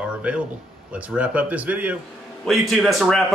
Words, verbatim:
are available. Let's wrap up this video. Well, YouTube, that's a wrap